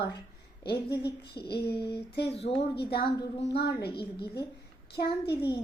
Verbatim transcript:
Evlilikte zor giden durumlarla ilgili kendiliğinden